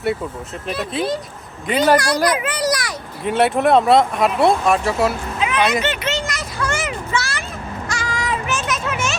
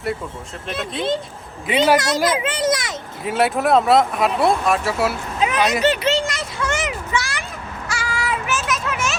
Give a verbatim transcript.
play করব সেই প্লেটা কি গ্রিন লাইট বললে গ্রিন লাইট হলে আমরা হাঁটবো আর যখন গ্রিন লাইট হবে রান আর রেড লাইট হলে